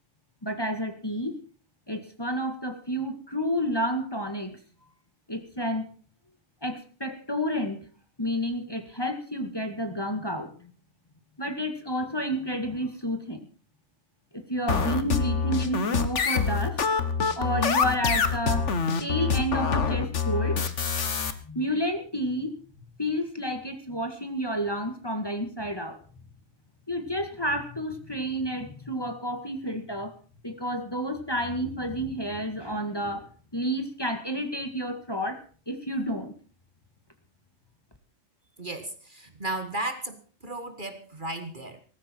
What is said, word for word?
But as a tea, it's one of the few true lung tonics. It's an expectorant, meaning it helps you get the gunk out. But it's also incredibly soothing. If you have been breathing in smoke or dust, or you are at the tail end of a chest cold, Mulled tea feels like it's washing your lungs from the inside out. You just have to strain it through a coffee filter because those tiny fuzzy hairs on the leaves can irritate your throat if you don't. Yes. Now that's a pro tip right there.